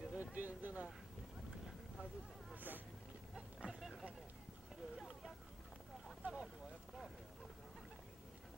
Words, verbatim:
有的别人真的，他是怎么相信？要不要？爆火呀！爆火！